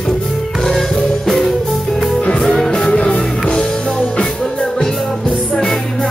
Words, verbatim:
(no speech)